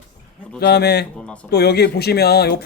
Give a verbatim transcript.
그 다음에 또 여기 보시면 요